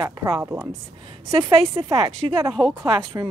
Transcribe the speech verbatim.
problems. So face the facts. You got a whole classroom